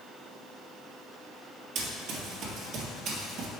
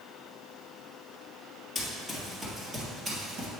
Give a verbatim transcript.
(no speech)